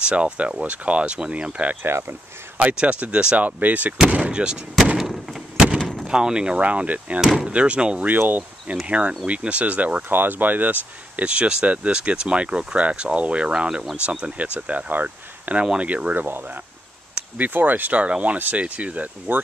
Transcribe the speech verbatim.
itself that was caused when the impact happened. I tested this out basically by just pounding around it, and there's no real inherent weaknesses that were caused by this. It's just that this gets micro cracks all the way around it when something hits it that hard, and I want to get rid of all that. Before I start, I want to say too that working